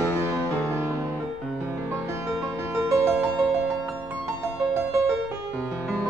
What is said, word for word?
(no speech)